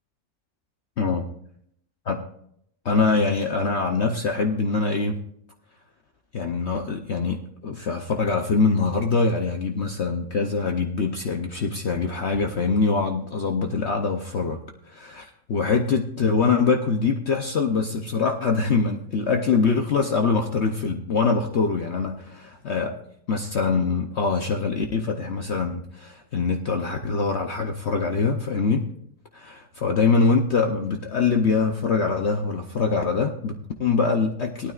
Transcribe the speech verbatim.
اه. انا يعني انا عن نفسي احب ان انا ايه، يعني النا- يعني ف- اتفرج على فيلم النهارده، يعني هجيب مثلا كذا، هجيب بيبسي، هجيب شيبسي، هجيب حاجه فاهمني، واقعد اظبط القعده واتفرج. وحته وانا باكل دي بتحصل، بس بصراحه دايما الاكل بيخلص قبل ما اختار الفيلم وانا بختاره. يعني انا آه مثلا اه هشغل ايه، فاتح مثلا النت ولا حاجه، ادور على حاجه اتفرج عليها فاهمني. فدايما وانت بتقلب، يا اتفرج على ده ولا اتفرج على ده، بتكون بقى الاكل